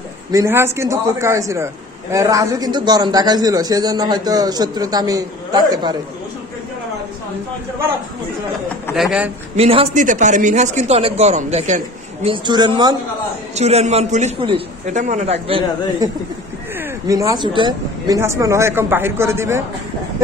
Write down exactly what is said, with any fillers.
মিনহাজ কিন্তু পক্কা হয়েছিল, রাজু কিন্তু গরম দেখাইছিল, সেজন্য হয়তো শত্রুতা আমি থাকতে পারে। দেখেন মিনহাজ নিতে পারে, মিনহাজ কিন্তু অনেক গরম। দেখেন চুরেন মন চুরেন মন পুলিশ পুলিশ এটা মনে রাখবেন। মিনহাজ উঠে মিনহাজ মনে হয় এখন বাহির করে দিবে।